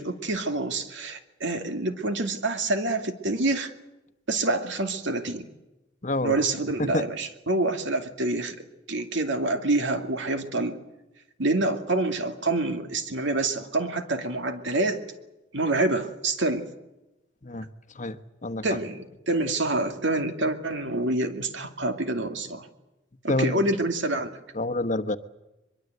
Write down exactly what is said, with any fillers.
اوكي خلاص آه ليبرون جيمس احسن لاعب في التاريخ بس بعد ال خمسة وثلاثين هو لسه فضل لا يا باشا هو احسن لاعب في التاريخ كده وقبليها وهيفضل لان ارقامه مش ارقام استمراريه بس ارقامه حتى كمعدلات مرعبه ستيل صحيح عندك تمن تمن سهر تمن تمن وهي مستحقه بجد الصراحه. اوكي قول لي انت من السابع عندك عمر الاربعاء